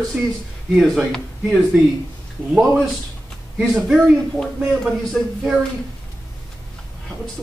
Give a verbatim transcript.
He is a he is the lowest. He's a very important man, but he's a very what's the